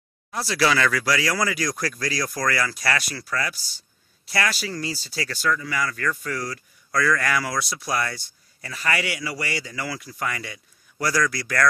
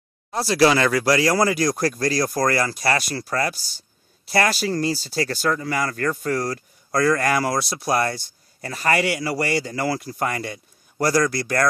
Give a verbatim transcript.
How's it going, everybody? I want to do a quick video for you on caching preps. Caching means to take a certain amount of your food or your ammo or supplies and hide it in a way that no one can find it, whether it be buried